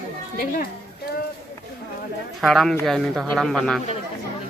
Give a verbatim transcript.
देखला हराम गया नहीं तो हराम बना।